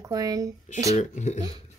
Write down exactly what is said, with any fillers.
Corn. Shirt.